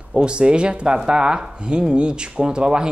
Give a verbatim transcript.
ou seja, tratar a rinite, controlar a rinite.